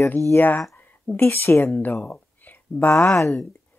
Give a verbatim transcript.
diciendo Baal